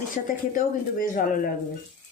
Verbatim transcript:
এর সাথে খেতেও কিন্তু বেশ ভালো লাগবে।